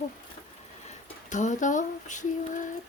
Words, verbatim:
더더욱 시와